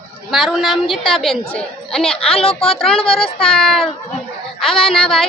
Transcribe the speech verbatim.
મારું નામ ગીતાબેન છે અને આ લોકો ત્રણ વર્ષ આવા નાવા